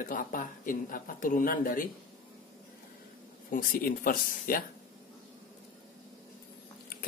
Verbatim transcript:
itu apa? In, apa turunan dari fungsi inverse ya.